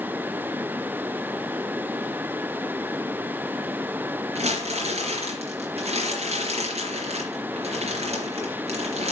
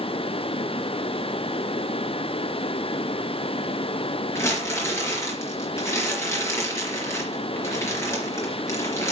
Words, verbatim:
(no speech)